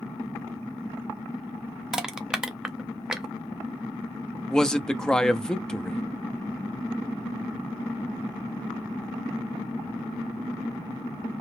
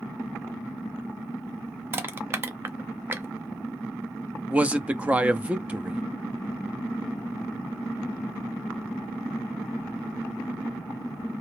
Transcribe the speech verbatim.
Was it the cry of victory?